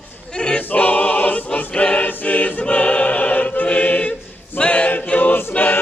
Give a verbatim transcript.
Христос воскрес із мертвих, смертю смерть.